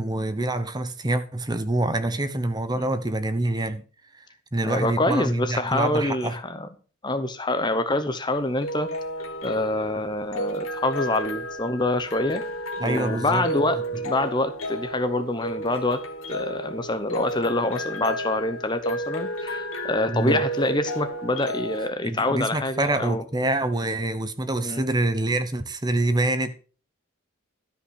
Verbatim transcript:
وبيلعب خمس أيام في الأسبوع. أنا شايف إن الموضوع دوت يبقى جميل يعني، إن الواحد هيبقى كويس، يتمرن بس ويبدأ كل عضلة حاول حقها. ح- اه بس حاول هيبقى كويس، بس حاول ان انت آه، تحافظ على النظام ده شوية. أيوه وبعد بالظبط اه. وقت بعد وقت دي حاجة برضو مهمة. بعد وقت آه، مثلا الوقت ده اللي هو مثلا بعد شهرين ثلاثة مثلا، آه، طبيعي مم. هتلاقي جسمك بدأ ي- يتعود على جسمك حاجة فرق أو وبتاع و- واسمه ده، مم. والصدر اللي هي رسمة الصدر دي بانت.